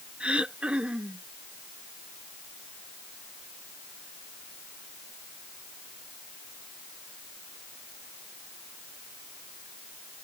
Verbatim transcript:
(no speech)